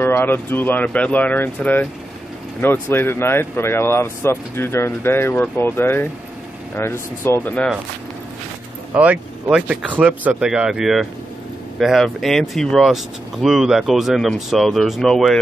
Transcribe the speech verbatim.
Auto dual liner bed liner in today. I know it's late at night, but I got a lot of stuff to do during the day, work all day, and I just installed it now. I like like the clips that they got here. They have anti-rust glue that goes in them, so there's no way